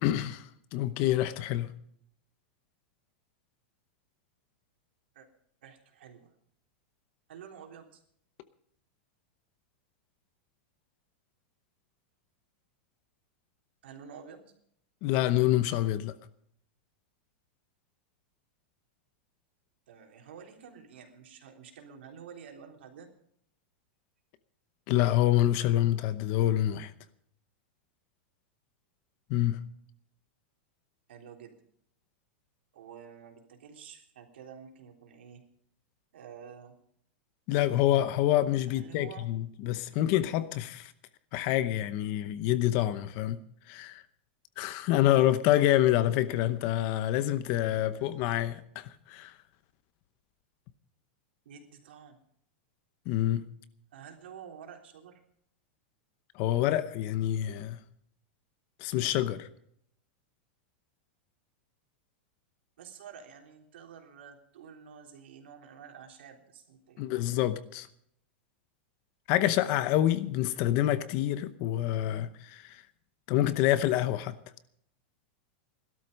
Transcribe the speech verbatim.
أوكي، ريحته حلوة. ريحته حلوة. هل لونه أبيض؟ هل لونه أبيض؟ لا، لونه مش أبيض، لا. تمام، يعني هو ليه كام، يعني مش مش كام لون، هل هو ليه ألوان متعددة؟ لا، هو ملوش ألوان متعددة، هو لون واحد. مم. حلو جدا. وما بيتاكلش، فكده ممكن يكون إيه؟ آه لا، هو هو مش هل هو بيتاكل، بس ممكن يتحط في في حاجة يعني، يدي طعم، فاهم؟ أنا قربتها جامد على فكرة، أنت لازم تفوق معايا. يدي طعم؟ مم. هل هو ورق شجر؟ هو ورق يعني، بس مش شجر. بس ورق، يعني تقدر تقول إن هو زي نوع من أنواع الأعشاب، بس أنت جبت. بالظبط. حاجة شائعة قوي، بنستخدمها كتير، و انت ممكن تلاقيها في القهوة حتى.